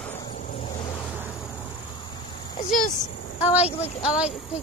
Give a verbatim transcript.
It's just I like like I like pick